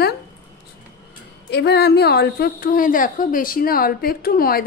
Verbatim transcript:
এবার আমি অল্প একটুখানি দেখো, বেশি না, অল্প একটু ময়দা